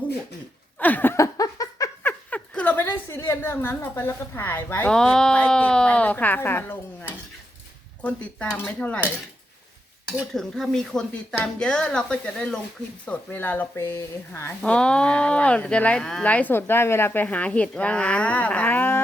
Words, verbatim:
หูอีกคือเราไม่ได้ซีเรียสเรื่องนั้นเราไปแล้วก็ถ่ายไว้เก็บไว้เก็บไว้แล้วก็ค่อยมาลงไงคนติดตามไม่เท่าไหร่พูดถึงถ้ามีคนติดตามเยอะเราก็จะได้ลงคลิปสดเวลาเราไปหาเห็ดหาอะไรจะไลฟ์ไลฟ์สดได้เวลาไปหาเห็ดว่างั้นค่ะ